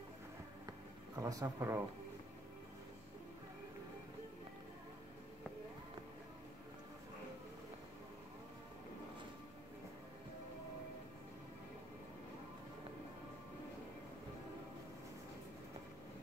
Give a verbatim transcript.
خلاص साफ कराओ।